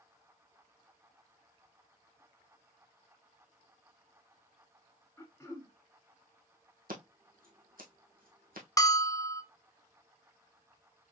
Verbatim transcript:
(no speech)